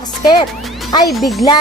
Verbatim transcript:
basket ay bigla